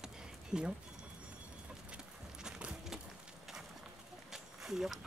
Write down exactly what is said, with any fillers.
Heel. Heel.